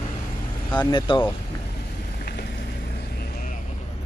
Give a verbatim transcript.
Han nito.